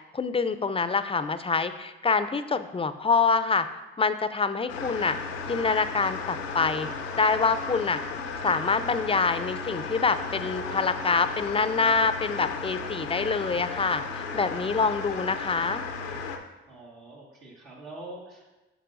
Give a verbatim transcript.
คุณดึงตรงนั้นล่ะค่ะมาใช้การที่จดหัวข้ออะค่ะมันจะทำให้คุณน่ะจินตนาการกลับไปได้ว่าคุณน่ะสามารถบรรยายในสิ่งที่แบบเป็นพารากราฟเป็นหน้าๆเป็นแบบ เอ โฟร์ ได้เลยอะค่ะแบบนี้ลองดูนะคะ อ๋อโอเคครับแล้ว